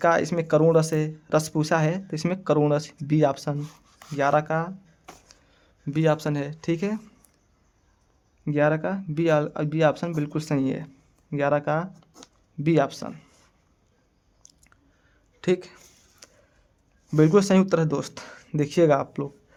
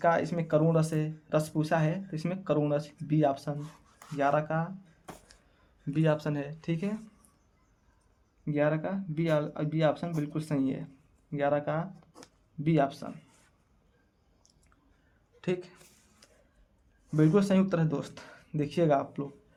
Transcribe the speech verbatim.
का इसमें करुण रस है, रस पूछा है तो इसमें करुण रस, बी ऑप्शन, ग्यारह का बी ऑप्शन है। ठीक है, ग्यारह का बी बी ऑप्शन बिल्कुल सही है, ग्यारह का बी ऑप्शन। ठीक, बिल्कुल सही उत्तर है दोस्त, देखिएगा आप लोग।